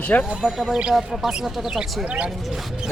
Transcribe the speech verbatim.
এটা পাঁচ হাজার টাকা চাচ্ছি।